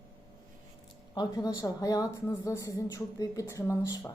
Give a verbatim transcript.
Arkadaşlar hayatınızda sizin çok büyük bir tırmanış var.